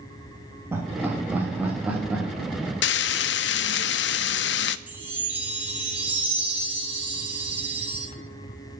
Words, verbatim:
(no speech)